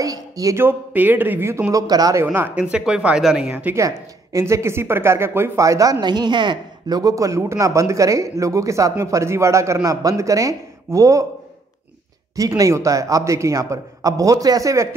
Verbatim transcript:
ये जो paid review तुम लोग करा रहे हो ना, इनसे कोई फायदा नहीं है, ठीक है। इनसे किसी प्रकार का कोई फायदा नहीं है। लोगों को लूटना बंद करें, लोगों के साथ में फर्जीवाड़ा करना बंद करें, वो ठीक नहीं होता है। आप देखिए यहाँ पर अब बहुत से ऐसे व्यक्ति